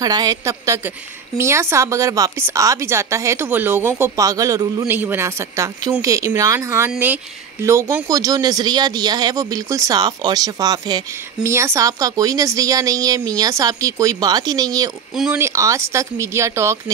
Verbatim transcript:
खड़ा है तब तक मियाँ साहब अगर वापस आ भी जाता है तो वो लोगों को पागल और उल्लू नहीं बना सकता, क्योंकि इमरान खान ने लोगों को जो नज़रिया दिया है वो बिल्कुल साफ़ और शफाफ है। मियाँ साहब का कोई नज़रिया नहीं है, मियाँ साहब की कोई बात ही नहीं है। उन्होंने आज तक मीडिया टॉक नहीं